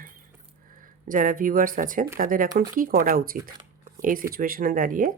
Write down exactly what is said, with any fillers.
যারা ভিউয়ার্স আছেন তাদের এখন কি করা উচিত এই সিচুয়েশনে দাঁড়িয়ে